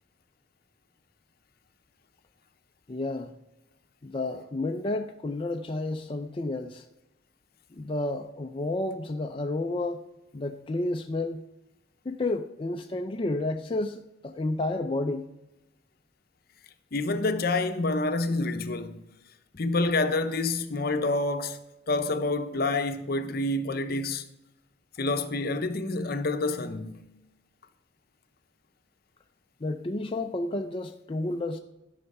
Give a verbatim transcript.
Yeah, the midnight cooler chai is something else. The warmth, the aroma, the clay smell, it uh, instantly relaxes the entire body. Even the chai in Banaras is ritual. People gather these small talks, talks about life, poetry, politics, philosophy, everything is under the sun. The tea shop uncle just told us